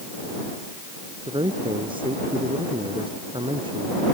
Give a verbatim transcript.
The very tales Saint Peter would have noticed are mentioned.